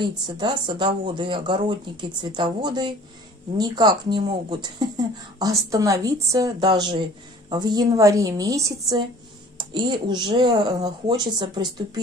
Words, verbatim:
Да, садоводы, огородники, цветоводы никак не могут остановиться даже в январе месяце, и уже хочется приступить